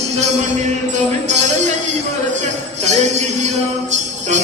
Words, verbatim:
மண்ணில் தமிழ் கலையை வளர்க்க தயங்குகிறான்.